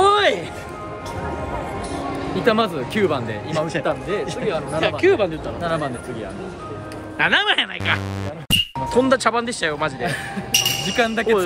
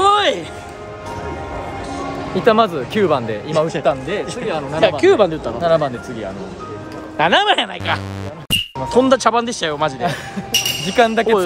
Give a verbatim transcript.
おいいたまずきゅうばんで今打ったんで次あのきゅうばんで打ったのななばんで次あのななばんやないか飛んだ茶番でしたよマジで時間だけ